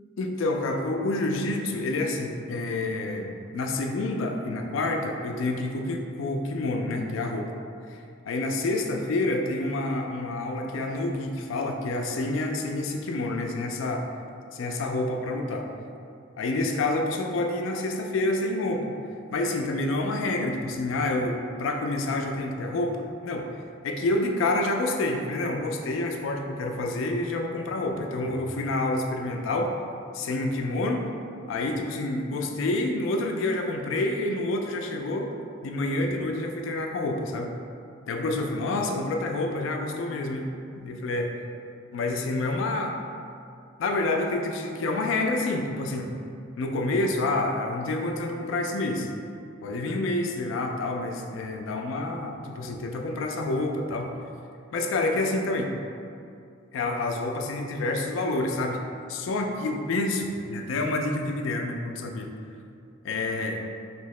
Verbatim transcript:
Então, cara, o, o jiu-jitsu, ele é assim, é, na segunda e na quarta eu tenho que ir com o ki- com o kimono, né, que é a roupa. Aí na sexta-feira tem uma, uma aula que é a no-gi, que fala que é a sem, a- sem esse kimono, né, sem essa, sem essa roupa para lutar. Aí nesse caso a pessoa pode ir na sexta-feira sem roupa. Mas assim, também não é uma regra, tipo assim, ah, eu, pra começar eu já tenho que ter roupa. Não. É que eu de cara já gostei. Falei, não, eu gostei, é um esporte que eu quero fazer e já vou comprar roupa. Então eu fui na aula experimental, sem kimono. Aí, tipo assim, gostei, no outro dia eu já comprei, e no outro já chegou, de manhã e de noite eu já fui treinar com a roupa, sabe? Daí o professor falou, nossa, comprou até roupa, já gostou mesmo, hein? Eu falei, é, mas assim, não é uma. Na verdade, eu acredito que é uma regra, assim, tipo assim, no começo, ah, não tenho condição de comprar esse mês. Pode vir um mês, treinar tal, mas é, dá uma, tipo assim, tenta comprar essa roupa tal. Mas, cara, é que é assim também. É, as roupas têm diversos valores, sabe? Só que eu penso, e até uma dica que me deram, né, que eu não sabia. É,